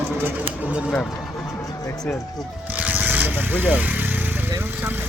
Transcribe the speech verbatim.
সুন্দর নাম দেখছেন, খুব সুন্দর নাম। বুঝে যাও সামনে